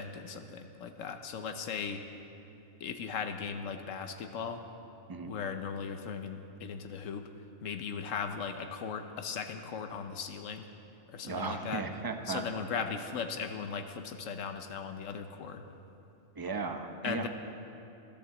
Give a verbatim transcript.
and something like that. So let's say if you had a game like basketball, mm-hmm. where normally you're throwing it into the hoop, maybe you would have like a court, a second court on the ceiling or something oh. like that. So then when gravity flips, everyone like flips upside down is now on the other court. Yeah. And yeah.